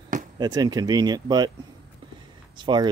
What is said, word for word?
that's inconvenient. But as far as